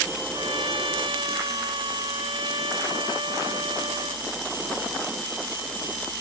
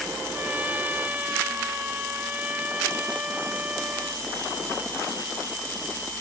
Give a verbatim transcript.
(no speech)